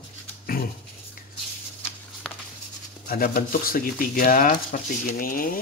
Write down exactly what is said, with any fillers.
Ada bentuk segitiga seperti gini.